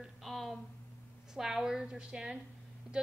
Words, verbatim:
um, flowers or sand.